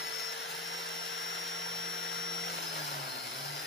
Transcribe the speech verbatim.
(no speech)